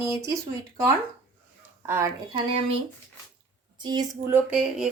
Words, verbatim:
নিয়েছি sweet corn আর এখানে আমি চিজগুলোকে